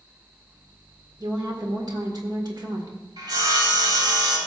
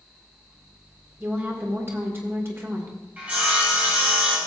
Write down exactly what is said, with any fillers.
You will have the more time to learn to trot.